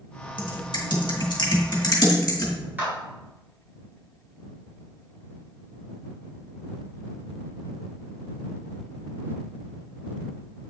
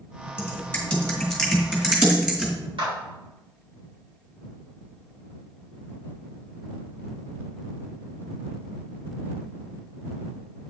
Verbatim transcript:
(no speech)